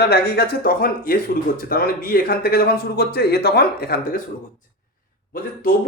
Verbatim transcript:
রেগে গেছে তখন এ শুরু করছে, তার মানে বি এখান থেকে যখন শুরু করছে এ তখন এখান থেকে শুরু করছে। বলছে তবু